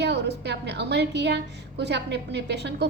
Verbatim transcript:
और उस पर आपने अमल किया, कुछ आपने अपने पैशन को